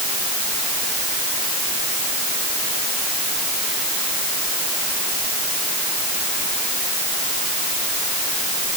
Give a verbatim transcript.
(no speech)